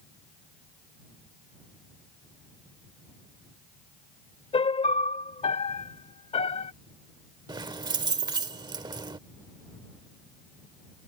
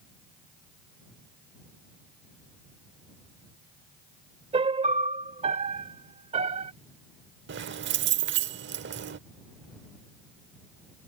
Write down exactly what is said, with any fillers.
(no speech)